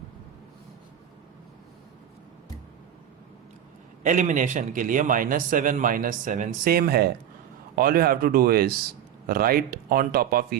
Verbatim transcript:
Elimination के लिए minus seven minus seven same है. All you have to do is right on top of